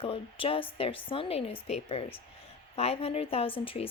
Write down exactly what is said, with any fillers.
just their Sunday newspapers. five hundred thousand trees